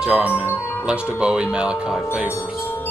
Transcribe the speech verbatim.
Jarman, Lester Bowie, Malachi Favors.